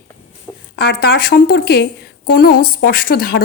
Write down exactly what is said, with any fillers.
আর তার সম্পর্কে কোনো স্পষ্ট ধারণা